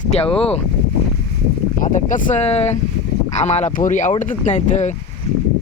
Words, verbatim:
त्या हो आता कसं आम्हाला पोरी आवडतच नाही तर